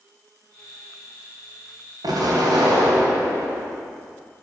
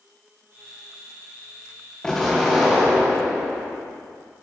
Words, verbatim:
(no speech)